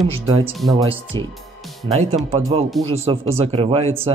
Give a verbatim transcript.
ждать новостей. На этом подвал ужасов закрывается.